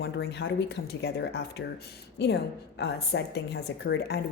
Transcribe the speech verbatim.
wondering how do we come together after, you know, uh, said thing has occurred, and